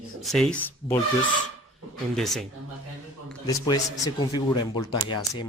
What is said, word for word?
seis voltios en D C. Después se configura en voltaje A C